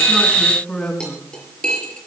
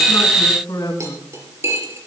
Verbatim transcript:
Nightmare Forever.